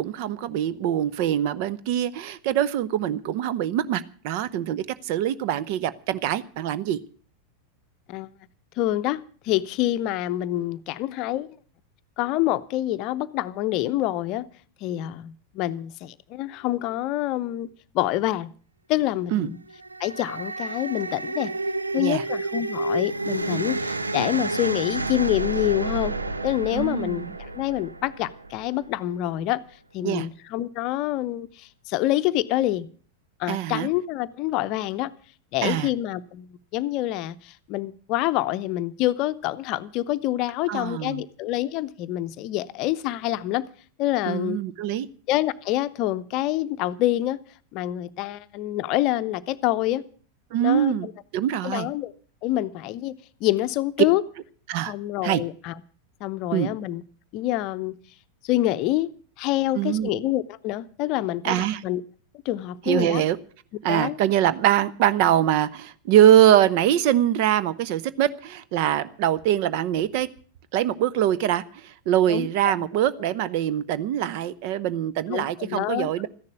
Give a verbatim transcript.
cũng không có bị buồn phiền, mà bên kia cái đối phương của mình cũng hông bị mất mặt. Đó, thường thường cái cách xử lý của bạn khi gặp tranh cãi, bạn làm gì? À, thường đó, thì khi mà mình cảm thấy có một cái gì đó bất đồng quan điểm rồi á, thì, ờ, mình sẽ hông có, ưm, vội vàng, tức là mình Ừm. phải chọn cái bình tĩnh nè. Thứ nhất Yeah. là không vội, bình tĩnh để mà suy nghĩ, chiêm nghiệm nhiều hơn. Tức là nếu mà mình Ừm. cảm thấy mình bắt gặp cái bất đồng rồi đó, thì Yeah. mình hông có xử lý cái việc đó liền, À ờ, tránh, há. ơ, tránh vội vàng đó. Để À. khi mà mình, giống như là, mình quá vội thì mình chưa có cẩn thận, chưa có chu đáo trong cái Ờ. việc xử lý á, thì mình sẽ dễ sai lầm lắm. Tức là Ừm, có lý. với lại á, thường cái đầu tiên á, mà người ta nổi lên là cái tôi á, nó cho Ừm, nên đúng cái đó rồi. để mình phải dìm nó xuống Kịp trước, lại, ờ, xong rồi, hay. à, xong rồi á, Ừm. mình chỉ, ơ, suy nghĩ theo cái suy Ừm. nghĩ của người ta nữa. Tức là mình phải đặt À. mình cái trường hợp của Hiểu, người hiểu, đó hiểu. thì À, đó. coi như là ban ban đầu mà vừa nảy sinh ra một cái sự xích mích là đầu tiên là bạn nghĩ tới lấy một bước lui cái đã, lùi Đúng ra rồi. một bước để mà điềm tĩnh lại, ê, bình tĩnh Đúng lại chứ rồi không có đó. vội đ